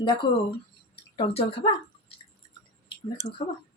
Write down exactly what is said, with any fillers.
দেখো টক জল খাবা, দেখো খাবা।